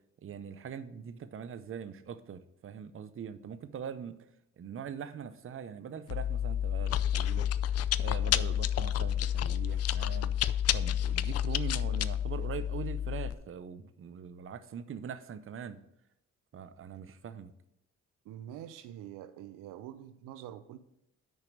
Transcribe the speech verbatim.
يعني الحاجة دي انت بتعملها ازاي مش اكتر، فاهم قصدي؟ انت ممكن تغير من نوع اللحمة نفسها، يعني بدل الفراخ مثلا تبقى تخليه بط، آه بدل البط مثلا تخليه حمام. طب الديك رومي ما هو يعتبر قريب قوي للفراخ، آه، وبالعكس ممكن يكون احسن كمان. فانا مش فاهمك. ماشي، هي هي وجهة نظر وكل